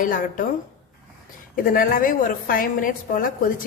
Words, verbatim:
Oil ஆகட்டும். இது நல்லாவே ஒரு ஃபைவ் மினிட்ஸ் போல கொதிச்சு